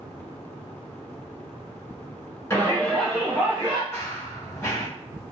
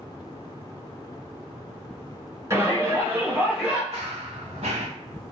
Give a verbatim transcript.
(no speech)